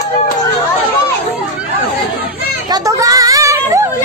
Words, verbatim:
Kadugaan!